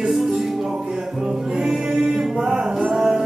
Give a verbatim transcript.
De qualquer problema.